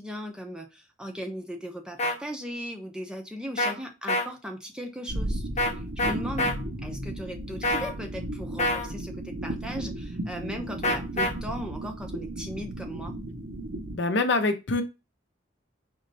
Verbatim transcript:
quotidien, comme euh, organiser des repas partagés ou des ateliers où chacun apporte un petit quelque chose. Je me demande, est-ce que tu aurais d'autres idées peut-être pour renforcer ce côté de partage, euh, même quand on a peu de temps ou encore quand on est timide comme moi? Bah, même avec peu